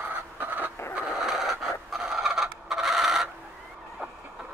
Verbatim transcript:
(no speech)